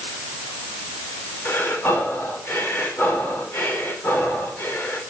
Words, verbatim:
(no speech)